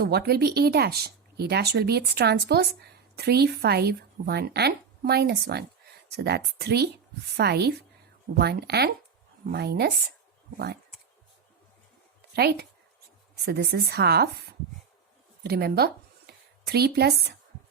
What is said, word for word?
So what will be A dash? A dash will be its transpose, three, five, one and minus one. So that's three, five, one and minus one. Right? So this is half. Remember, three plus